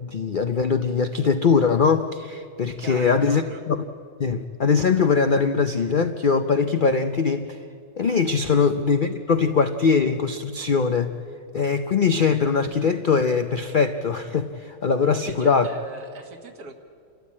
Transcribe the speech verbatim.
di a livello di architettura, no, perché ad Chiaro. esempio sì, ad esempio vorrei andare in Brasile, che ho parecchi parenti lì, e lì ci sono dei veri e propri quartieri in costruzione, e quindi c'è per un architetto è perfetto, ha lavoro Sì, sì, assicurato. eh, effettivamente lo-